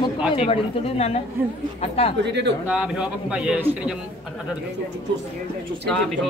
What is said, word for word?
Muka badi itu di nana. Atta. Jadi itu na bihawa apa kumpa yes, kerja ada ada cus cus cus na bihawa.